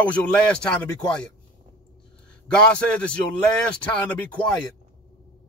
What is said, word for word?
was your last time to be quiet. God says it's your last time to be quiet.